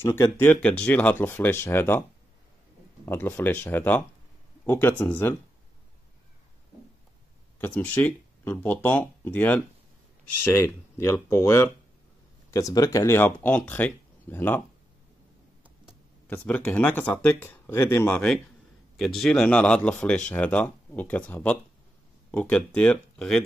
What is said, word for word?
شنو كدير؟ كتجي لهاد الفليش هذا، هاد الفليش هذا، وكتنزل كتمشي للبوطون ديال الشعيل ديال البوير، كتبرك عليها بونطخي هنا، كتبرك هنا كتعطيك غي ديماغي. كتجي لهنا لهاد الفليش هذا وكتهبط وكدير غي